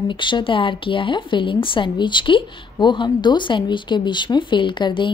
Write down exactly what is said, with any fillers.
Mixture तैयार किया है फिलिंग सैंडविच की, वो हम दो सैंडविच के बीच में फिल कर देंगे।